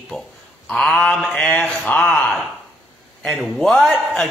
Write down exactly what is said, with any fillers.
people. Am echad. And what a